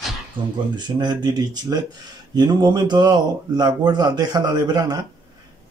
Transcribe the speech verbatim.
con condiciones de Dirichlet, y en un momento dado la cuerda deja la de Brana